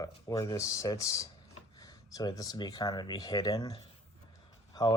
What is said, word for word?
where this sits. So this will be kind of be hidden.